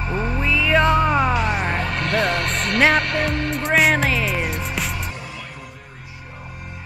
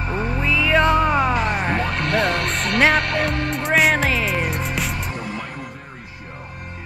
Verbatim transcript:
We are the Snappin' Grannies.